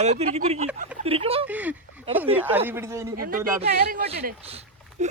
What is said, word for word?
തിരിക്കി തിരിക്കി തിരിക്കണോ അതി പിടിച്ച എനിക്ക് കിട്ടൂല.